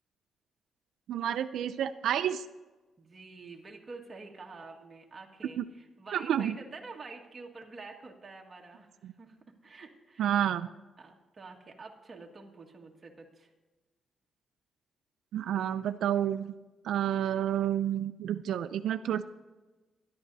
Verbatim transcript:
हमारे फेस पे आईज। जी बिल्कुल सही कहा आपने, आंखें। वाइट वाइट होता है ना, वाइट के ऊपर ब्लैक होता है हमारा। हाँ। हाँ, तो आंखें। अब चलो तुम पूछो मुझसे कुछ। हाँ बताओ। अः रुक जाओ एक मिनट थोड़ा।